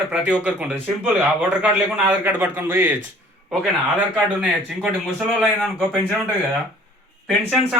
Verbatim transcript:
ప్రతి ఒక్కరికి ఉంటుంది. సింపుల్గా ఓటర్ కార్డు లేకుండా ఆధార్ కార్డు పట్టుకొని పోయి వేయచ్చు. ఓకేనా, ఆధార్ కార్డు ఉన్నాయచ్చు. ఇంకోటి ముసలి వాళ్ళు అయినా అనుకో పెన్షన్ ఉంటుంది కదా, పెన్షన్